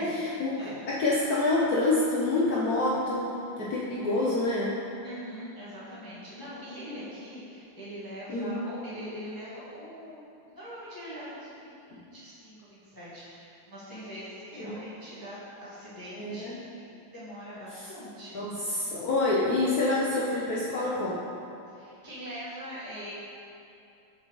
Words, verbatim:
O a questão é o trânsito, muita moto, é perigoso, né. Uhum, exatamente. Não, e ele aqui, ele leva Hum. o ele ele leva o normalmente ele leva uns vinte e cinco, vinte e sete, mas tem vezes que Hum. realmente dá acidente É. e demora bastante. Nossa. Oi, e você leva seu filho para escola como? Quem leva é